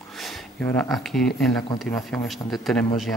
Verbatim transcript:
Y ahora aquí en la continuación es donde tenemos ya